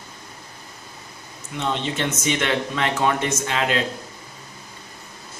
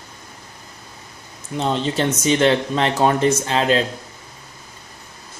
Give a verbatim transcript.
Now you can see that my account is added.